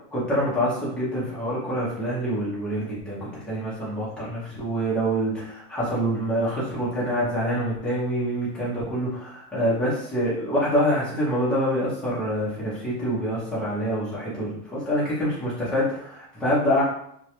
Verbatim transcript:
كنت انا متعصب جدا في حوار الكره في الاهلي والولاد جدا، كنت تلاقي مثلا بوتر نفسي، ولو ال- حصل ما خسروا تاني قاعد زعلان ومتضايق وي وي وي الكلام ده كله. آه، بس آه، واحده واحده حسيت الموضوع ده بقى بيأثر آه، في نفسيتي وبيأثر عليا وصحتي، فقلت انا كده كده مش مستفاد، فهبدأ